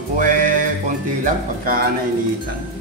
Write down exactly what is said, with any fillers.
Po eh, konti lang pagka nainitan.